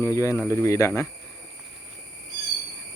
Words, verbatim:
അനുയോജ്യമായ നല്ലൊരു വീടാണ്.